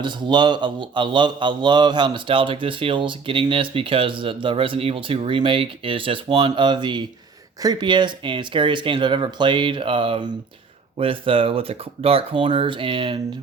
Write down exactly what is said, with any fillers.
I just love, I love, I love how nostalgic this feels getting this, because the Resident Evil two remake is just one of the creepiest and scariest games I've ever played. Um, with uh, with the dark corners and